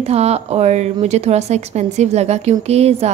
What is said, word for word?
था और मुझे थोड़ा सा एक्सपेंसिव लगा क्योंकि